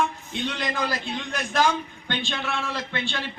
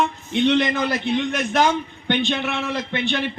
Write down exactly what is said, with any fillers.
ఇల్లు లేని వాళ్ళకి ఇల్లు తెస్తాం, పెన్షన్ రాని వాళ్ళకి పెన్షన్